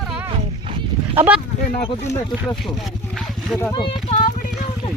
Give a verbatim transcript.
అబ్బా ఏ నాకు వద్దు చూసుకో